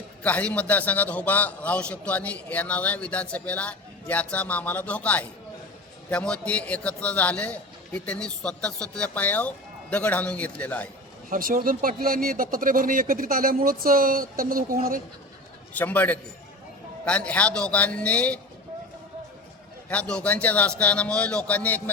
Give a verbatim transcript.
काही मतदारसंघात उभा राहू शकतो आणि येणाऱ्या विधानसभेला याचा आम्हाला धोका आहे. त्यामुळे ते एकत्र झाले की त्यांनी स्वतः स्वतःच्या पायावर दगड हाणून घेतलेला आहे. हर्षवर्धन पाटील आणि दत्तात्रय भरणे एकत्रित आल्यामुळेच त्यांना धोका होणार आहे शंभर टक्के. कारण ह्या दोघांनी ह्या दोघांच्या राजकारणामुळे लोकांनी एकमेक